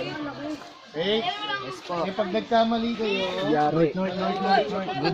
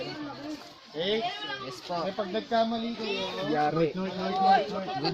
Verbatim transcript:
Eh, pag nagkamali kayo, yari.